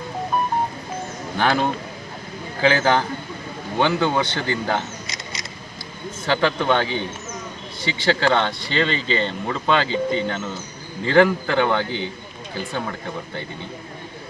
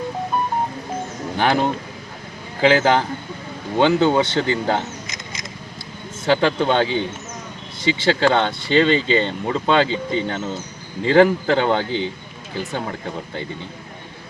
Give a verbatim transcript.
ನಾನು ಕಳೆದ ಒಂದು ವರ್ಷದಿಂದ ಸತತವಾಗಿ ಶಿಕ್ಷಕರ ಸೇವೆಗೆ ಮುಡುಪಾಗಿಟ್ಟು ನಾನು ನಿರಂತರವಾಗಿ ಕೆಲಸ ಮಾಡ್ಕೊ ಬರ್ತಾಯಿದ್ದೀನಿ.